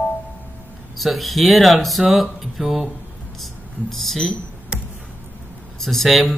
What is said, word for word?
So here also if you see, so same